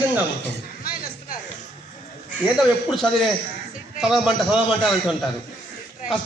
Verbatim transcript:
నిజంగా ఉంటుంది. ఏదో ఎప్పుడు చదివే చదవమంట చదవమంట అంటుంటారు.